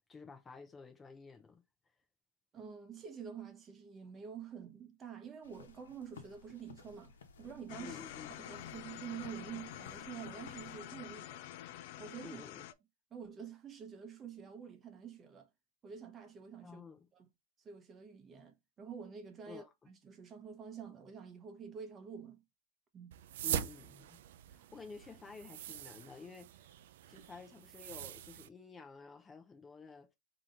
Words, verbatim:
就是把法语作为专业呢？嗯，契机的话其实也没有很大，因为我高中的时候学的不是理科嘛，我不知道你当时是是是那个文理，反正现在我当时是英文理的，我学理科，嗯然后我觉得当时觉得数学啊、物理太难学了，我就想大学我想学文嗯科，所以我学了语言。然后我那个专业的嗯话就是商科方向的，我想以后可以多一条路嘛。嗯嗯嗯，我感觉学法语还挺难的，因为就是法语它不是有就是阴阳，然后还有很多的